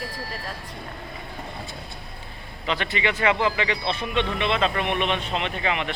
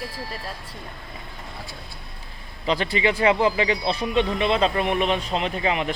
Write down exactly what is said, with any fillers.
ছুটে যাচ্ছি না। আচ্ছা আচ্ছা তো আচ্ছা ঠিক আছে আপু, আপনাকে অসংখ্য ধন্যবাদ আপনার মূল্যবান সময় থেকে আমাদের